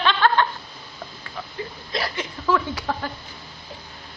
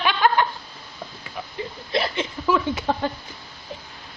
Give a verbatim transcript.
Oh my god.